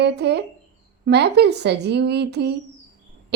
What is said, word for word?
थे। महफिल सजी हुई थी।